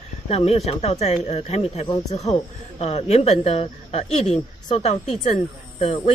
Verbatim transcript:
那没有想到在呃凯米台风之后，呃原本的呃义林受到地震的威